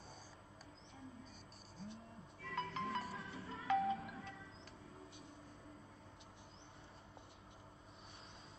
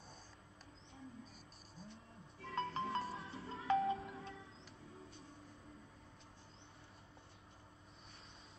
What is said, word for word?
(no speech)